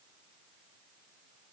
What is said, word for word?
(no speech)